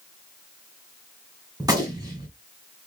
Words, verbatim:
(no speech)